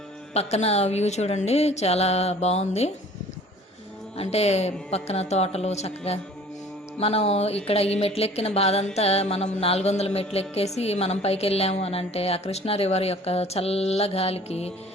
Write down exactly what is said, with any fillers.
పక్కన వ్యూ చూడండి, చాలా బాగుంది. అంటే పక్కన తోటలు చక్కగా. మనం ఇక్కడ ఈ మెట్లు ఎక్కిన బాధ అంతా, మనం నాలుగు వందల మెట్లు ఎక్కేసి మనం పైకి వెళ్ళాము అని అంటే ఆ కృష్ణా రివర్ యొక్క చల్ల గాలికి